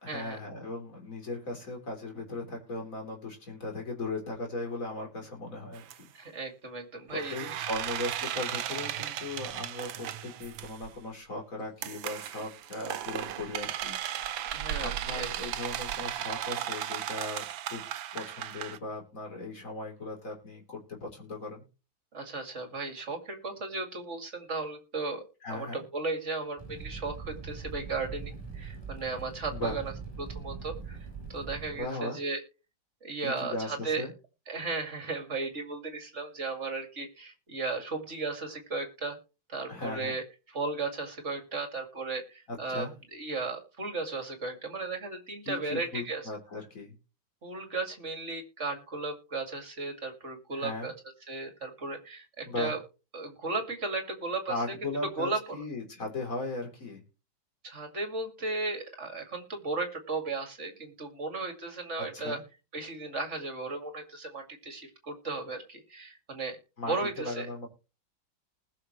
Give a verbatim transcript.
হ্যাঁ, হ্যাঁ, হ্যাঁ এবং নিজের কাছেও কাজের ভেতরে থাকলে অন্যান্য দুশ্চিন্তা থেকে দূরে থাকা যায় বলে আমার কাছে মনে হয় আরকি। একদম, একদম তো ভাই এই কর্মব্যস্ততার ভেতরেও কিন্তু আমরা প্রত্যেকেই কোন না কোন শখ রাখি বা শখটা পূরণ করি আরকি। হ্যাঁ, আপনার ভাই। এই ধরনের কোন শখ আছে যেটা খুব পছন্দের বা আপনার এই সময়গুলাতে আপনি করতে পছন্দ করেন? আচ্ছা, আচ্ছা ভাই শখের কথা যেহেতু বলছেন তাহলে তো হ্যাঁ, আমারটা হ্যাঁ। বলাই যায়। আমার মেইনলি শখ হইতেছে ভাই গার্ডেনিং। মানে আমার ছাদ বাহ! বাগান আছে প্রথমত। তো দেখা বাহ! গেছে বাহ! যে কি, ইয়া কি গাছ ছাদে আছে? হ্যাঁ, হ্যাঁ, হ্যাঁ ভাই এটাই বলতে নিছিলাম যে আমার আরকি ইয়া সবজি গাছ আছে কয়েকটা। হ্যাঁ, তারপরে হ্যাঁ। ফল গাছ আছে কয়েকটা। তারপরে আ আচ্ছা। ইয়া ফুল গাছও আছে কয়েকটা। মানে দেখা যায় তিন টা কি, কি ফুল ভ্যারাইটিরই আছে। গাছ আরকি? ফুল গাছ মেইনলি কাঠগোলাপ গাছ আছে, তারপরে গোলাপ হ্যাঁ। গাছ আছে। তারপরে একটা বাহ! আ গোলাপি কালার একটা গোলাপ আছে কিন্তু কাঠগোলাপ ওটা গাছ গোলাপও কি না। ছাদে হয় আরকি? ছাদে বলতে আ এখন তো বড় একটা টবে আছে। কিন্তু মনে হইতেছে না এটা আচ্ছা। বেশিদিন রাখা যাবে। ওরে মনে হইতেছে মাটিতে শিফট করতে হবে আরকি। মানে বড় মাটিতে হইতেছে। লাগানোর মত